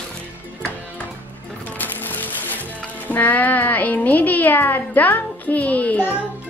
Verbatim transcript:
Nah, ini dia donkey.